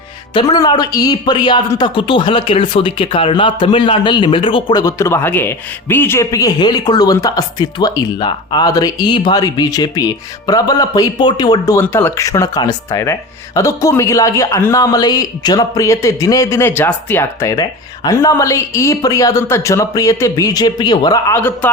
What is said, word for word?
ತಮಿಳುನಾಡು ಈ ಪರಿಯಾದಂಥ ಕುತೂಹಲ ಕೆರಳಿಸೋದಕ್ಕೆ ಕಾರಣ ತಮಿಳುನಾಡಿನಲ್ಲಿ ನಿಮ್ಮೆಲ್ಲರಿಗೂ ಕೂಡ ಗೊತ್ತಿರುವ ಹಾಗೆ ಬಿಜೆಪಿಗೆ ಹೇಳಿಕೊಳ್ಳುವಂಥ ಅಸ್ತಿತ್ವ ಇಲ್ಲ. ಆದರೆ ಈ ಬಾರಿ ಬಿಜೆಪಿ ಪ್ರಬಲ ಪೈಪೋಟಿ ಒಡ್ಡುವಂಥ ಲಕ್ಷಣ ಕಾಣಿಸ್ತಾ ಇದೆ. ಅದಕ್ಕೂ ಮಿಗಿಲಾಗಿ ಅಣ್ಣಾಮಲೈ ಜನಪ್ರಿಯತೆ ದಿನೇ ದಿನೇ ಜಾಸ್ತಿ ಆಗ್ತಾ ಇದೆ. ಅಣ್ಣಾಮಲೈ ಈ ಪರಿಯಾದಂಥ ಜನಪ್ರಿಯತೆ ಬಿಜೆಪಿಗೆ ವರ ಆಗುತ್ತಾ